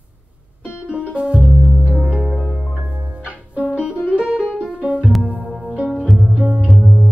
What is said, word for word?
(no speech)